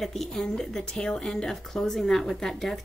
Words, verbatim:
at the end, the tail end of closing that with that death